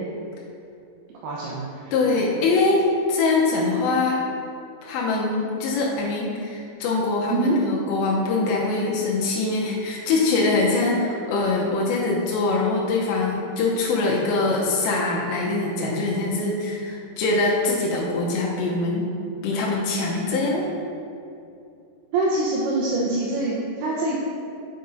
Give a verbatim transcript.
夸张。对，因为这样讲的话，他们就是 I mean 中国他们的国王不应该会生气咩？就觉得很像呃我这样子做，然后对方就出了一个傻来跟你讲，就很像是觉得自己的国家比我们比他们强这样。他其实不是生气，这里他这